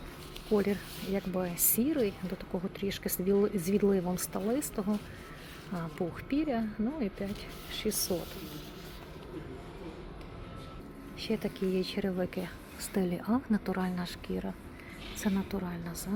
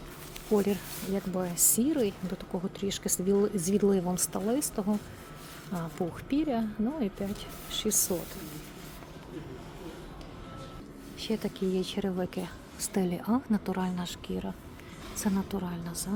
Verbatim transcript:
Колір якби сірий, до такого трішки з відливом сталистого, пух піря, ну і п'ять тисяч шістсот. Ще такі є черевики в стилі А, натуральна шкіра. Це натуральна